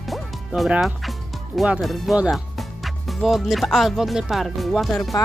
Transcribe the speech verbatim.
Dobra. Water, woda. Wodny, a, wodny park. Water park.